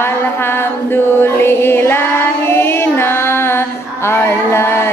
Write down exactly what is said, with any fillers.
Alhamdulillahina Allah